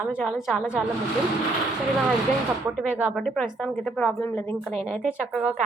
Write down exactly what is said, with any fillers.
చాలా చాలా చాలా చాలా ముఖ్యం. సో ఇది మా హస్బెండ్ సపోర్టివే కాబట్టి ప్రస్తుతానికైతే ప్రాబ్లం లేదు. ఇంకా నేనైతే చక్కగా